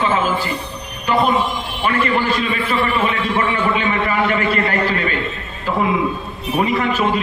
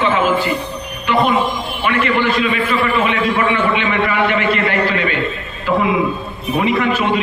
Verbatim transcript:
কথা বলছি, তখন অনেকে বলেছিল মেট্রো ফেট্রো হলে দুর্ঘটনা ঘটলে প্রাণ যাবে, কে দায়িত্ব নেবে? তখন গনি খান চৌধুরী